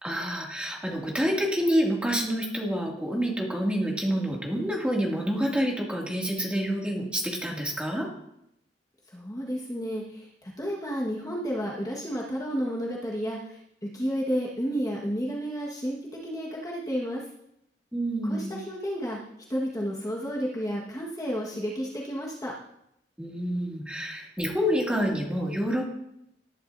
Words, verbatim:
ああ、あの具体的に昔の人はこう海とか海の生き物をどんな風に物語とか芸術で表現してきたんですか？そうですね。例えば日本では浦島太郎の物語や浮世絵で海やウミガメが神秘的に描かれています。うこうしたん。表現が人々の想像力や感性を刺激してきました。うん。日本以外にもヨーロッ